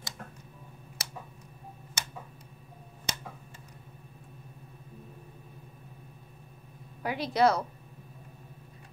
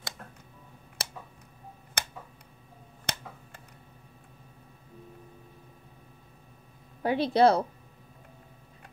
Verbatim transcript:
Where'd he go?